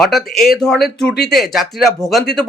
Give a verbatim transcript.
হঠাৎ এই ধরনের ত্রুটিতে যাত্রীরা ভোগান্তিতে